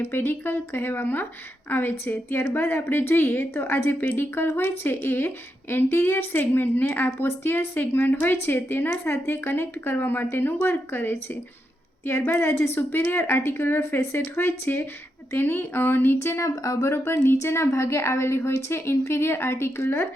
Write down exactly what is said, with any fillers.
પેડિકલ કહેવામાં આવે છે। ત્યારબાદ આપણે જોઈએ તો આ જે પેડિકલ હોય છે એ એન્ટિરિયર સેગમેન્ટને આ પોસ્ટિયર સેગમેન્ટ હોય છે તેના સાથે કનેક્ટ કરવા માટેનું વર્ક કરે છે। ત્યારબાદ આ જે સુપિરિયર આર્ટિક્યુલર ફેસેટ હોય છે તેની નીચેના બરોબર નીચેના ભાગે આવેલી હોય છે ઇન્ફિરિયર આર્ટિક્યુલર